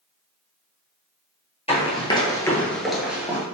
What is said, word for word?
(no speech)